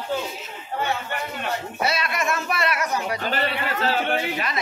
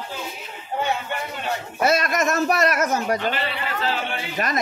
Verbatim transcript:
Eh, agak sampai, agak sampai. Jangan.